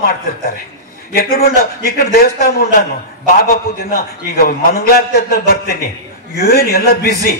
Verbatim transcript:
ಮಾಡ್ತಿರ್ತಾರೆ. ಎಕಡೆ ಉಂಡ ಈ ಕಡೆ ದೇವಸ್ಥಾನ ಉಂಡಾನು ಬಾಬಾ ಪೂಜೆನ ಈಗ ಮಂಗಳಾರತಿ ಅಂತ ಬರ್ತೀನಿ, ಏನ್ ಎಲ್ಲ ಬಿಸಿ.